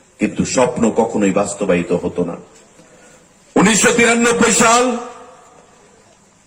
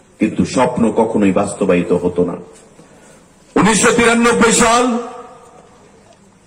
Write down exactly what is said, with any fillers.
কিন্তু স্বপ্ন কখনোই বাস্তবায়িত হতো না। উনিশশো তিরানব্বই সাল